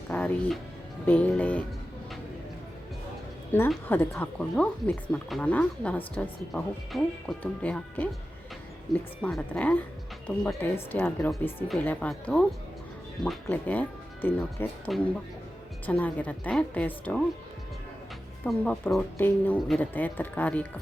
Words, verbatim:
ತರಕಾರಿ ಬೇಳೆನ ಅದಕ್ಕೆ ಹಾಕ್ಕೊಂಡು ಮಿಕ್ಸ್ ಮಾಡ್ಕೊಳ್ಳೋಣ. ಲಾಸ್ಟಲ್ಲಿ ಸ್ವಲ್ಪ ಉಪ್ಪು ಕೊತ್ತಂಬರಿ ಹಾಕಿ ಮಿಕ್ಸ್ ಮಾಡಿದ್ರೆ ತುಂಬ ಟೇಸ್ಟಿಯಾಗಿರೋ ಬಿಸಿಬೇಳೆಬಾತು ಮಕ್ಕಳಿಗೆ ತಿನ್ನೋಕ್ಕೆ ತುಂಬ ಚೆನ್ನಾಗಿರುತ್ತೆ. ಟೇಸ್ಟು ತುಂಬ ಪ್ರೋಟೀನು ಇರುತ್ತೆ. ತರಕಾರಿ